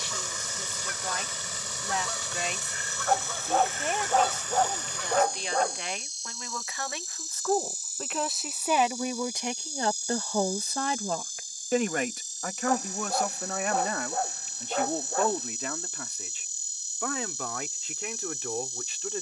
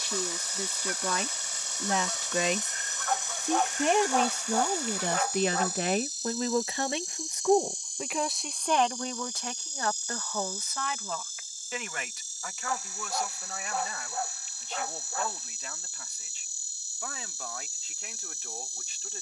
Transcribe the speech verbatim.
Mister Bright, laughed Grace. "She very slow with us the other day when we were coming from school, because she said we were taking up the whole sidewalk." "At any rate, I can't be worse off than I am now," and she walked boldly down the passage. By and by she came to a door which stood